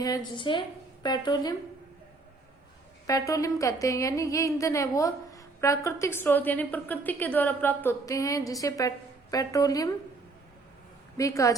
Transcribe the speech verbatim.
है जिसे petroleum petroleum कहते हैं, यानी ये ईंधन है वो प्राकृतिक स्रोत यानी प्रकृति के द्वारा प्राप्त होते हैं, जिसे पेट, पेट्रोलियम भी कहा